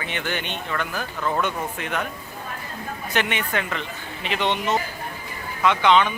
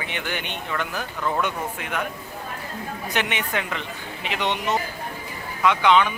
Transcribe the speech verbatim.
ഇറങ്ങിയത്. ഇനി ഇവിടെ നിന്ന് റോഡ് ക്രോസ് ചെയ്താൽ ചെന്നൈ സെൻട്രൽ. എനിക്ക് തോന്നുന്നു ആ കാണുന്ന